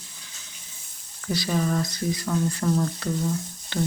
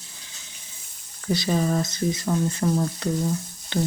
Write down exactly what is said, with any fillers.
कशा श्री स्वामी समर्थ.